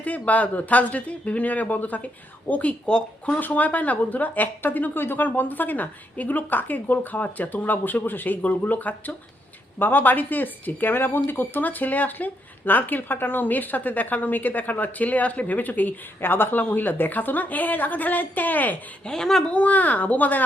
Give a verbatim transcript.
বা থার্সডেতে বিভিন্ন জায়গায় বন্ধ থাকে। ও কি কখনো সময় পায় না বন্ধুরা? একটা দিনও কি ওই দোকান বন্ধ থাকে না? এগুলো কাকে গোল খাওয়াচ্ছে? তোমরা বসে বসে সেই গোলগুলো খাচ্ছ। বাবা বাড়িতে এসছে, ক্যামেরাবন্দি করতো না? ছেলে আসলে নারকেল ফাটানো, মেয়ের সাথে দেখানো, মেয়েকে দেখানো, আর ছেলে আসলে ভেবেছো কি এই আদাখলা মহিলা দেখাতো না? এ দেখা ঠেলা আমার বৌমা বৌমা দেয়